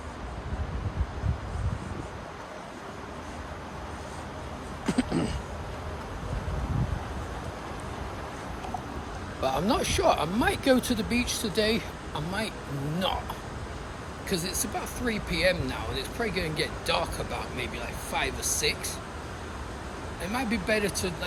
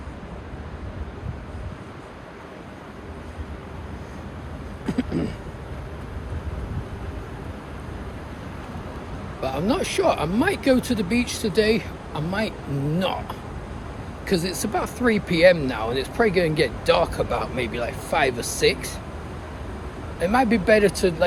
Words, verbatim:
But I'm not sure. I might go to the beach today. I might not. Because it's about three p m now and it's probably going to get dark about maybe like five or six. It might be better to like